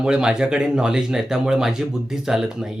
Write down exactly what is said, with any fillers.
त्यामुळे माझ्याकडे नॉलेज नाही, त्यामुळे माझी बुद्धी चालत नाही.